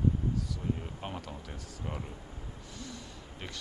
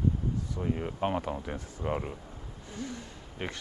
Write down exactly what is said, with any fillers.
そういうあまたの伝説がある